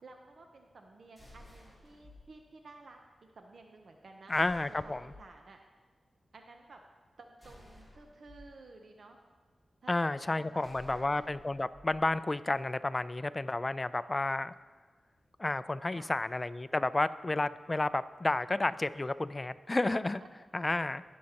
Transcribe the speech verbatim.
เราก็ว่าเป็นสำเนียงอันนึงที่ที่ที่น่ารักอีกสำเนียงหนึ่งเหมือนกันนะอ่าครับผมอีสานอ่ะอันนั้นแบบตรงๆทื่อๆดีเนาะอ่าใช่ครับผมเหมือนแบบว่าเป็นคนแบบบ้านๆคุยกันอะไรประมาณนี้ถ้าเป็นแบบว่าแนวแบบว่าอ่าคนภาคอีสานอะไรอย่างนี้แต่แบบว่าเวลาเวลาแบบด่าก็ด่าเจ็บอยู่กับคุณแฮทอ่า